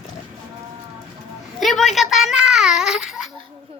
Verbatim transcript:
Triple katana!